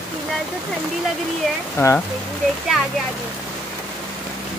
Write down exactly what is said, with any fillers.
फिलहाल तो ठंडी लग रही है, लेकिन देखते आगे आगे।